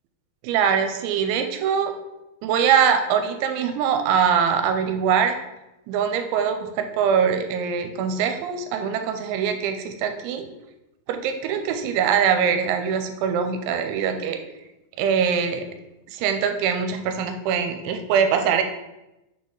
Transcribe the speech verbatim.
Claro, sí. De hecho, voy a ahorita mismo a averiguar dónde puedo buscar por eh, consejos, alguna consejería que exista aquí, porque creo que sí ha de haber ayuda psicológica debido a que eh, siento que muchas personas pueden, les puede pasar